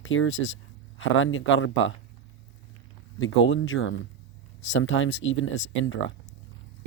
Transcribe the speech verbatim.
appears as Hiranyagarbha, the golden germ, sometimes even as Indra.